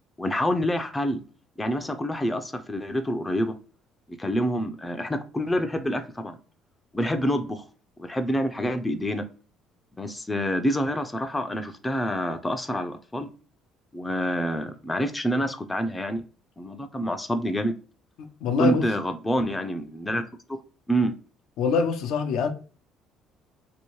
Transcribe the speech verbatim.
ونحاول نلاقي حل. يعني مثلا كل واحد يأثر في دايرته القريبة، يكلمهم. آه، احنا كلنا بنحب الأكل طبعا، وبنحب نطبخ، وبنحب نعمل حاجات بإيدينا. بس آه، دي ظاهرة صراحة أنا شفتها تأثر على الأطفال، ومعرفتش إن أنا أسكت عنها يعني. الموضوع كان معصبني جامد، والله وكنت بص غضبان يعني من اللي أنا شفته. امم والله بص يا صاحبي،